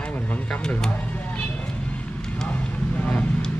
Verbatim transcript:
mình vẫn cắm được. À.